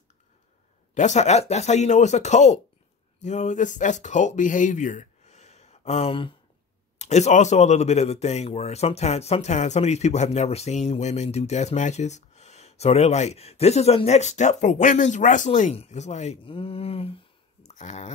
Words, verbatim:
That's how, that's how you know it's a cult. You know, that's, that's cult behavior. Um, it's also a little bit of the thing where sometimes, sometimes some of these people have never seen women do death matches. So they're like, this is a next step for women's wrestling. It's like, mm, I